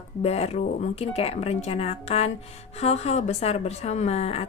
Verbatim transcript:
baru, mungkin kayak merencanakan hal-hal besar bersama